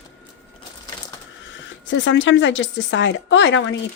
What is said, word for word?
So sometimes I just decide, oh, I don't want to eat